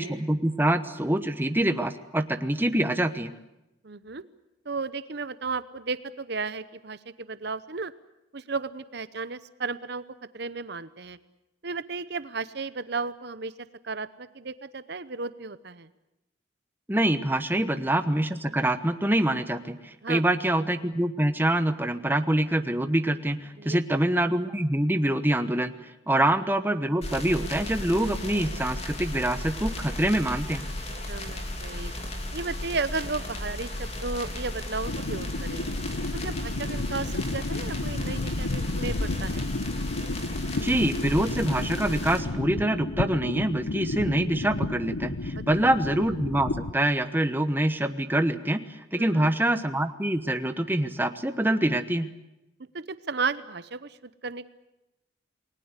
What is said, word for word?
शब्दों के साथ सोच, रीति रिवाज और तकनीकें भी आ जाती हैं। हुँ, हुँ। तो देखिए मैं बताऊँ आपको देखा तो गया है कि भाषा के बदलाव से ना कुछ लोग अपनी पहचान या स परंपराओं को खतरे में मानते हैं। तो ये बताइए क्या भाषाई बदलावों को हमेशा सकारात्मक ही देखा जाता है, विरोध भी होता है? नहीं, भाषाई बदलाव हमेशा सकारात्मक तो नहीं माने जाते। कई हाँ, बार क्या होता है कि लोग पहचान और परंपरा को लेकर विरोध भी करते हैं, जी जैसे अच्छा। तमिलनाडु में हिंदी विरोधी आंदोलन। और आमतौर पर विरोध तभी होता है जब लोग अपनी सांस्कृतिक विरासत को खतरे में मानते हैं। समझ गई। ये बताइए अगर लोग बाहरी शब्दों या बदलावों का विरोध करें, तो क्या भाषा का विकास रुक जाता है या कोई नई दिशा में में बढ़ता है? जी, विरोध से भाषा का विकास पूरी तरह रुकता तो नहीं है, बल्कि इसे नई दिशा पकड़ लेता है। अच्छा। बदलाव जरूर धीमा हो सकता है या फिर लोग नए शब्द भी कर लेते हैं, हुँ, लेकिन हुँ। भाषा समाज की जरूरतों के हिसाब से बदलती रहती है। तो जब समाज भाषा को शुद्ध करने